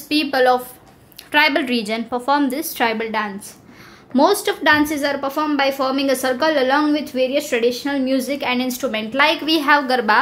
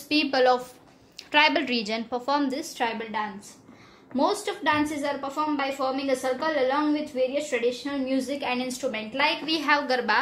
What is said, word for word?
people of tribal region perform this tribal dance. Most of dances are performed by forming a circle along with various traditional music and instruments. Like we have Garba,